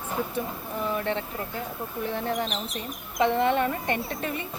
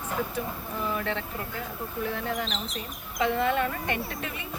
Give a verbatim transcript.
സ്ക്രിപ്റ്റും ഡയറക്ടറൊക്കെ. അപ്പോൾ പുള്ളി തന്നെ അത് അനൗൺസ് ചെയ്യും. പതിനാലാണ് ടെൻറ്ററ്റീവ്ലി